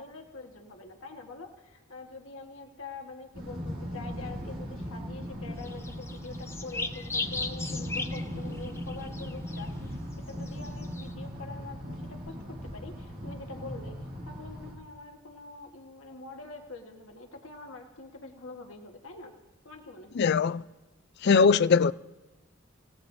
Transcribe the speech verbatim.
সাজানোর প্রয়োজন হবে না, তাই না বলো? যদি আমি একটা মানে কি বলবো ব্রাইডালকে যদি সাজিয়ে সেই ব্রাইডাল মেকআপের ভিডিওটা করে সেটাকে আমি সবার যে লুকটা সেটা যদি আমি ভিডিও করার মাধ্যমে সেটা পোস্ট করতে পারি, তুমি যেটা বললে, তাহলে মনে হয় আমার কোনো মানে মডেলের প্রয়োজন হবে না, এটাতে আমার মার্কেটিংটা বেশ ভালোভাবেই হবে, তাই না? তোমার কি মনে হয়? হ্যাঁ হ্যাঁ অবশ্যই। দেখো